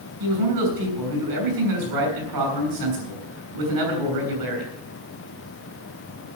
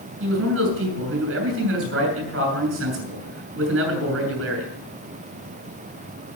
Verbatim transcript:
He was one of those people who knew everything that is right and proper and sensible with inevitable regularity.